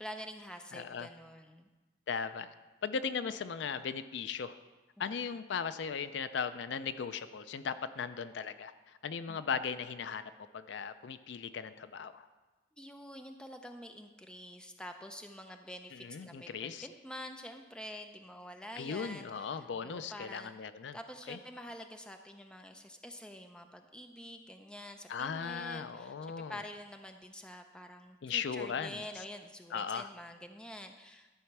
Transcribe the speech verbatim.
Wala na ring hassle, Oo. gano'n. Tama. Pagdating naman sa mga benepisyo, ano Mm. yung para sa'yo ay yung tinatawag na non-negotiables, yung dapat nandun talaga? Ano yung mga Mm. bagay na hinahanap mo 'pag, ah, pumipili ka ng trabaho? Yun, yung talagang may increase tapos yung mga benefits Mm, na may increase? thirteenth month siyempre hindi mawawala Ayun, yan. oo, Oo, bonus para kailangan meron nun, tapos okey. siyempre mahalaga sa'tin yung mga S S S, eh, yung mga pag-ibig ganyan, sa Ah, PhilHealth. Siyempre oo. para rin naman din sa parang future din, o Insurance, yan insurance oo. din mga ganyan.